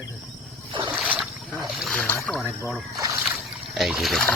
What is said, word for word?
অনেক বড় এই যে